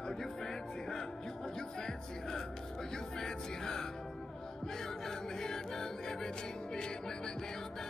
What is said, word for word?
Oh, you fancy, huh? You, you fancy, huh? Oh, you fancy, huh? Nails done, hair done, everything big, nails done.